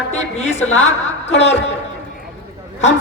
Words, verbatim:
बीस लाख करोड़